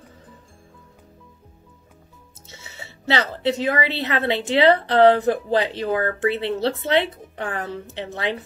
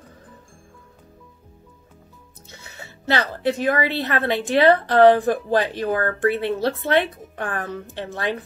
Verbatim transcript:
Now, if you already have an idea of what your breathing looks like um, in line